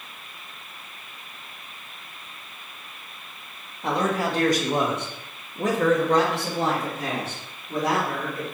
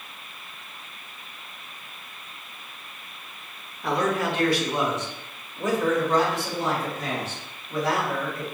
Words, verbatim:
I learned how dear she was. With her, the brightness of life had passed. Without her, it